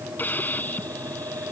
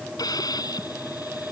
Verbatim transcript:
(no speech)